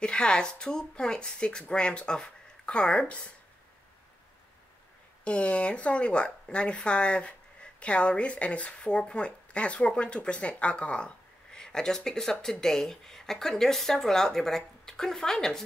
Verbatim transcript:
It has two point six grams of carbs, and it's only what, ninety-five calories, and it's four point it has four point two percent alcohol. I just picked this up today. I couldn't, there's several out there, but I couldn't find them.